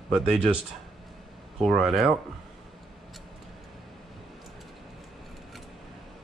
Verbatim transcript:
but they just pull right out.